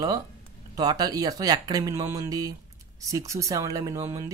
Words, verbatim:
లో టోటల్ ఇయర్స్లో ఎక్కడ మినిమం ఉంది, సిక్స్ సెవెన్లో మినిమం ఉంది,